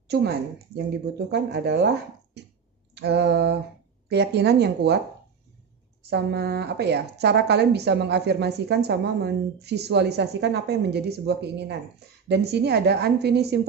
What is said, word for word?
Cuman yang dibutuhkan adalah uh, keyakinan yang kuat, sama apa ya, cara kalian bisa mengafirmasikan sama memvisualisasikan apa yang menjadi sebuah keinginan. Dan di sini ada unfinished